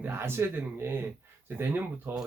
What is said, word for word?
근데 아셔야 되는 게 이제 내년부터